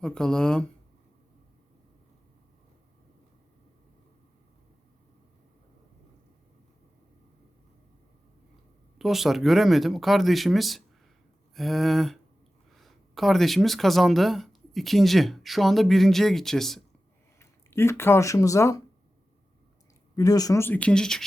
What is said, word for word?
Bakalım. Dostlar göremedim. Kardeşimiz ee, kardeşimiz kazandı. İkinci. Şu anda birinciye gideceğiz. İlk karşımıza biliyorsunuz ikinci çıkacak.